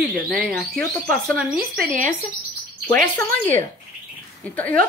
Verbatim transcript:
Né? Aqui eu tô passando a minha experiência com essa mangueira. Então, eu